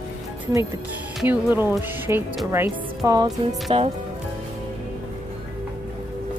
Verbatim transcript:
to make the cute little shaped rice balls and stuff.